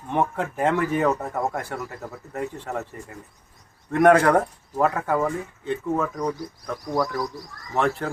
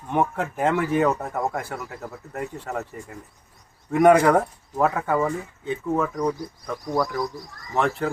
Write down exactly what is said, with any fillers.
మొక్క డ్యామేజ్ అవ్వడానికి అవకాశాలు ఉంటాయి కాబట్టి దయచేసి అలా చేయకండి. విన్నారు కదా, వాటర్ కావాలి, ఎక్కువ వాటర్ ఇవ్వద్దు, తక్కువ వాటర్ ఇవ్వద్దు, మాయిశ్చర్